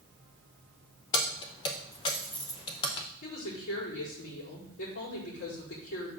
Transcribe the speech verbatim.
It was a curious meal, if only because of the curious